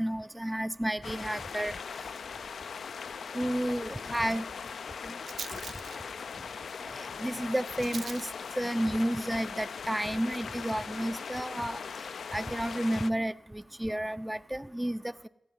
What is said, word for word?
And also has Smiley Hacker, who has this is the famous uh, news at that time. It is almost uh, I cannot remember at which year, but uh, he is the famous.